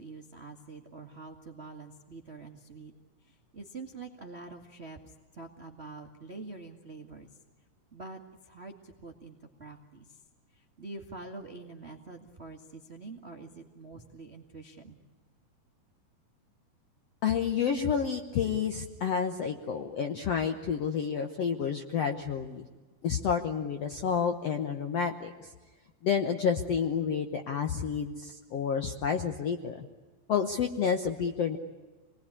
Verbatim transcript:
to use acid or how to balance bitter and sweet. It seems like a lot of chefs talk about layering flavors, but it's hard to put into practice. Do you follow any method for seasoning or is it mostly intuition? I usually taste as I go and try to layer flavors gradually, starting with the salt and aromatics, then adjusting with the acids or spices later. Well, sweetness, bitter,